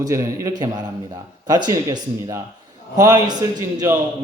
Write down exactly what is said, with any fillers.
구 절에는 이렇게 말합니다. 같이 읽겠습니다. 화 있을진저